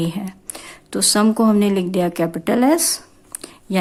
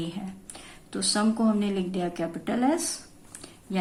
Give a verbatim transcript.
है। तो सम को हमने लिख दिया कैपिटल एस,